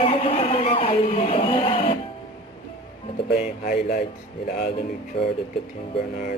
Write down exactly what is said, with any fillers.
Ito pa yung highlights nila Alden Richard at Kathleen Bernard.